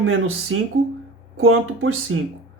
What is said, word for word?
menos cinco quanto por cinco.